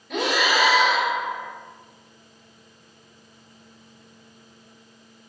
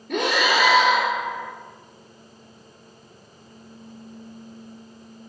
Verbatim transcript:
(no speech)